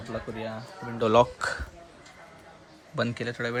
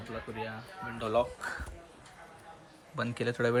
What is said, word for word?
आपला करूया window lock बंद केलं थोड्या वेळ